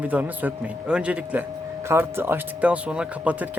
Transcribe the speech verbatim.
vidalarını sökmeyin. Öncelikle kartı açtıktan sonra kapatırken